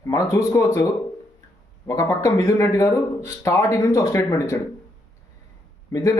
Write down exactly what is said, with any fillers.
మనం చూసుకోవచ్చు. ఒక పక్క మిథున్ రెడ్డి గారు స్టార్టింగ్ నుంచి ఒక స్టేట్మెంట్ ఇచ్చాడు. మిథున్